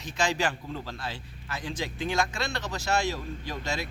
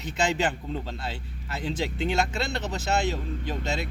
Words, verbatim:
hikay biang kumno ban ay ay inject tingila keren na ka ba siya yung yung direct